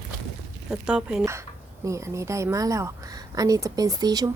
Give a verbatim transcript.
สต็อปให้นี่อันนี้ได้มาแล้วอันนี้จะเป็นสีชม